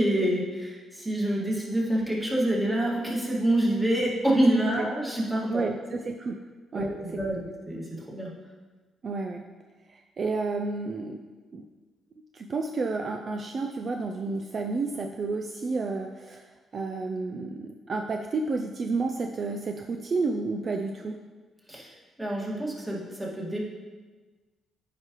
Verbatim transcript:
et si je décide de faire quelque chose, elle est là: «OK, c'est bon, j'y vais, on y va, je suis Ouais, partante». ça c'est cool. Ouais, Ouais, c'est ça, cool. c'est c'est trop bien. Ouais, ouais. Et hem, tu penses qu'un un chien, tu vois, dans une famille, ça peut aussi, heu, hem, impacter positivement cette, heu, cette routine ou ou pas du tout? Alors je pense que ça ça peut dé